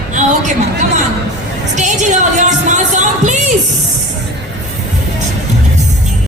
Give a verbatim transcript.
Uh, okay, man, come on. Stage is all yours. Small song, please.